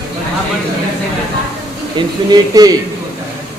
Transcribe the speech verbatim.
infinity